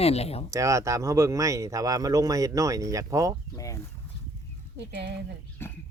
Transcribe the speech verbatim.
แม่นแล้วแต่ว่าตามเฮาเบิ่งไม้นี่ถ้าว่ามาลงมาเฮ็ดน้อยนี่อยากพอแม่นพี่แก